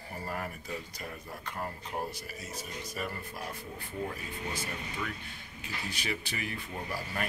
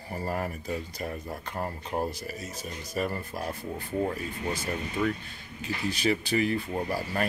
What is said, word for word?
online at dubs and tires dot com or call us at eight seven seven, five four four, eight four seven three. Get these shipped to you for about ninety